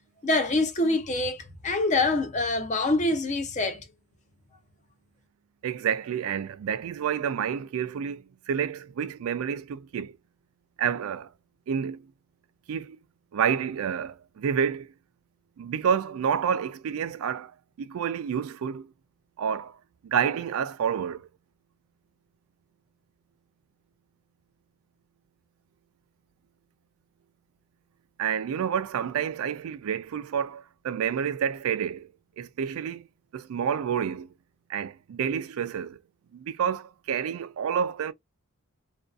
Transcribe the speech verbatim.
the risk we take, and the uh, boundaries we set. Exactly, and that is why the mind carefully selects which memories to keep av- uh, in keep wide, uh, vivid, because not all experiences are equally useful or guiding us forward. And you know what? Sometimes I feel grateful for the memories that faded, especially the small worries and daily stresses, because carrying all of them